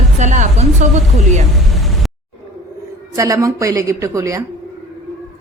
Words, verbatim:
चला आपण सोबत खोलूया. चला मग पहिले गिफ्ट खोलूया.